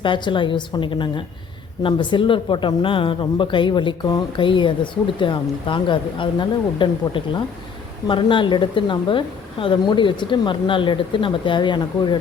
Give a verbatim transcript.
Spatula use பண்ணிக்கணுங்க. நம்ம silver போட்டோம்னா ரொம்ப கை வலிக்கும், கை அதை சூடு தாங்காது. அதனால உட்டன் போட்டுக்கலாம். மறுநாள் எடுத்து நம்ம அதை மூடி வச்சுட்டு மறுநாள் எடுத்து நம்ம தேவையான கூழ்